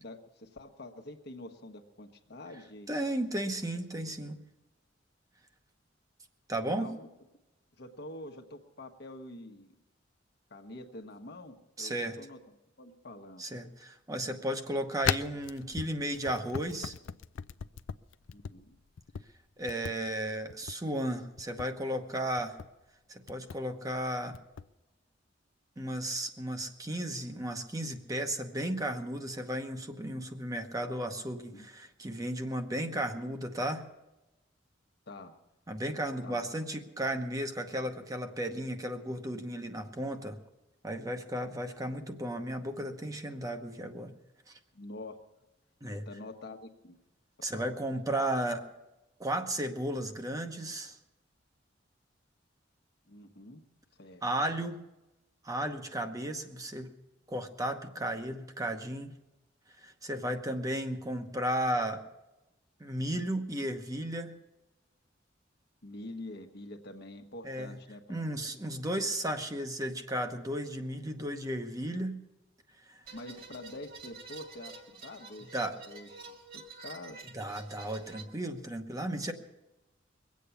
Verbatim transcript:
Você sabe fazer e tem noção da quantidade? Tem, tem sim, tem sim. Tá bom? Então, já tô, já tô com papel e caneta na mão, eu já estou Certo, anotando, pode ir falando. certo. Olha, você pode colocar aí um quilo e meio de arroz. Uhum. É, suan, você vai colocar, você pode colocar umas, umas quinze umas quinze peças bem carnudas. Você vai em um, super, em um supermercado ou açougue que vende uma bem carnuda, tá? Tá, Uma bem carnuda, tá bom. bastante carne mesmo, com aquela, com aquela pelinha, aquela gordurinha ali na ponta. Vai, vai ficar, vai ficar muito bom. A minha boca tá até enchendo d'água aqui agora. Nó, tá anotado aqui. Você vai comprar quatro cebolas grandes, Uhum, certo. alho, alho de cabeça, pra você cortar, picar ele, picadinho. Você vai também comprar milho e ervilha, Milho e ervilha também é importante, né? Pra uns, uns dois sachês de cada, dois de milho e dois de ervilha. Mas para dez pessoas, você acha que dá? Dois, Dá, dois por casa? dá, dá, ó, tranquilo, tranquilamente.